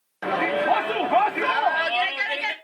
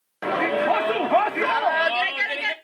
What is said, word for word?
(no speech)